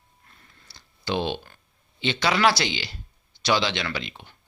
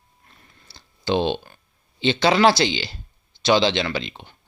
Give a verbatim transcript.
तो ये करना चाहिए चौदह जनवरी को।